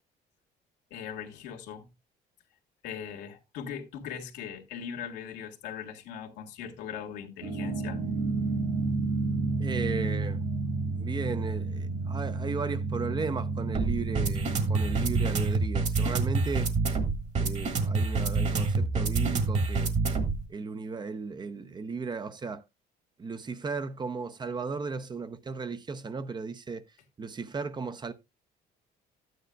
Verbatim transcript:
eh, religioso. Eh, ¿tú, qué- tú crees que el libre albedrío está relacionado con cierto grado de inteligencia? Eh, Bien, eh, hay, hay varios problemas con el libre, con el libre albedrío. Realmente eh, hay, una- hay un concepto bíblico que el, univer- el, el- el libre, o sea, Lucifer como salvador de la, es una cuestión religiosa, ¿no? Pero dice Lucifer como salvador